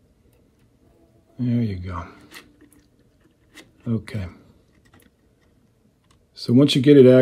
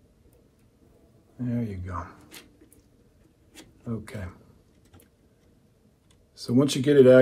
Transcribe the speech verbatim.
There you go. Okay. So once you get it out,